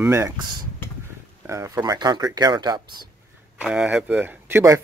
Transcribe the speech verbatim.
mix uh, for my concrete countertops. Uh, I have the two by